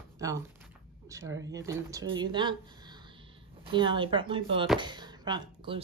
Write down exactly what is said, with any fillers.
Oh, sorry, I didn't tell you that. Yeah, I brought my book, brought glue